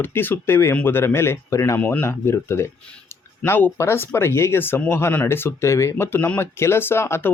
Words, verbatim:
ವರ್ತಿಸುತ್ತೇವೆ ಎಂಬುದರ ಮೇಲೆ ಪರಿಣಾಮವನ್ನು ಬೀರುತ್ತದೆ. ನಾವು ಪರಸ್ಪರ ಹೇಗೆ ಸಂವಹನ ನಡೆಸುತ್ತೇವೆ ಮತ್ತು ನಮ್ಮ ಕೆಲಸ ಅಥವಾ